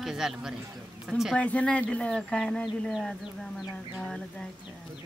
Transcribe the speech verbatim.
Okay झालं बरं. पैसे नाही दिलं काय नाही दिलं अजून आम्हाला गावाला जायचं.